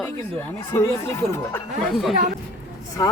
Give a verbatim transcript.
কিন্তু আমি সিরিয়াসলি করব।